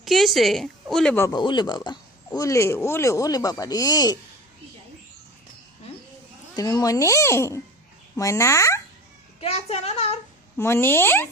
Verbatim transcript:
কিসে? ওলে বাবা, ওলে বাবা, ওলে ওলে ওলে বাবা রে। তুমি মনি, ময়না, মনি।